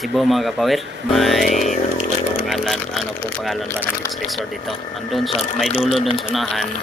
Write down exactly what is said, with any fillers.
Cebu mga kapower, may ano po pangalan, ano po pangalan ba ng beach resort dito? Andun sa may dulo doon sa unahan,